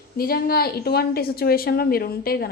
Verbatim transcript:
నిజంగా ఇటువంటి సిచ్యువేషన్లో మీరు ఉంటే కనుక